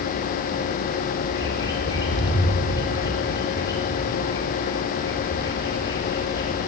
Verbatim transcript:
(no speech)